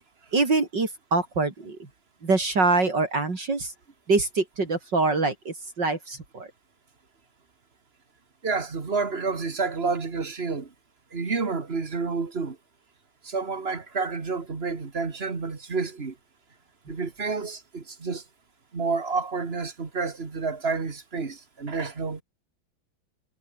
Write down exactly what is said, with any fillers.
Even if awkwardly, the shy or anxious, they stick to the floor like it's life support. Yes, the floor becomes a psychological shield. Humor plays a role too. Someone might crack a joke to break the tension, but it's risky. If it fails, it's just more awkwardness compressed into that tiny space, and there's no